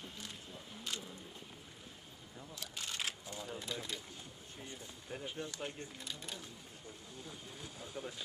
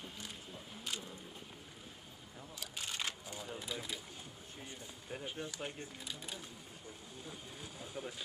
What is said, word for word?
Biraz daha geri. Arkadaşlar.